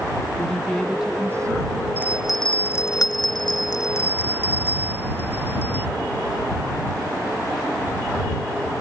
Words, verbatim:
Would you be able to answer?